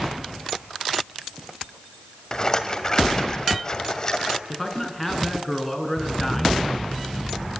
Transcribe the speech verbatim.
If I cannot have that girl, I would rather die.